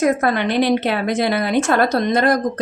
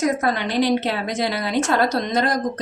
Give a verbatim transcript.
చేస్తానండి నేను క్యాబేజ్ అయినా కానీ చాలా తొందరగా కుక్